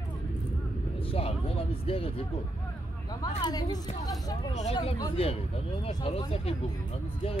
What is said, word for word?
שער, זה למסגרת, זה גול. גם מה, הם השאירו גם שם. רק למסגרת, אני אומר לך, לא צריך חיבורים, למסגרת